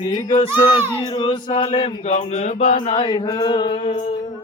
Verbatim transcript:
गोसो जेरुसालेम गावनो बानायहो